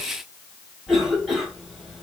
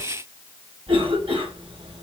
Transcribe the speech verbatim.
(no speech)